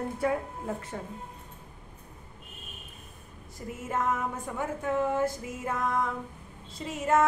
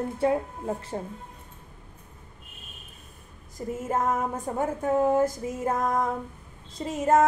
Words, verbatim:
चंचल लक्षण। श्रीराम समर्थ। श्रीराम श्रीराम